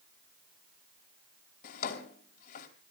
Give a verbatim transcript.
(no speech)